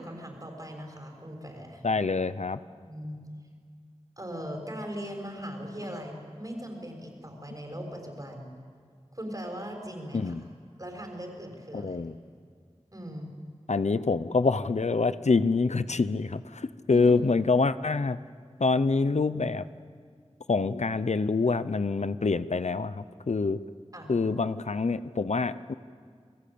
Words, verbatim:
คำถามต่อไปนะคะครูแปะได้เลยครับเอ่อการเรียนมหาวิทยาลัยไม่จำเป็นอีกต่อไปในโลกปัจจุบันคุณแปลว่าจริงไหมคะแล้วทางเลือกอื่นคืออะไรอืมอันนี้ผมก็บอกได้เลยว่าจริงยิ่งกว่าจริงครับคือเหมือนกับว่าตอนนี้รูปแบบของการเรียนรู้อ่ะมันมันเปลี่ยนไปแล้วครับคือคือบางครั้งเนี่ยผมว่า